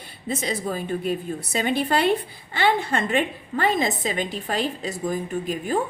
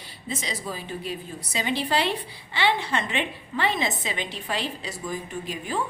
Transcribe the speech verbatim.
This is going to give you seventy-five, and one hundred minus seventy-five is going to give you